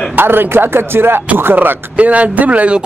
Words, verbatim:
arrinka ka jira tukaraq inaan dib la